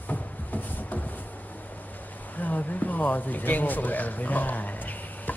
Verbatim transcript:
เราไม่พอถึงจะโบกไปไม่ได้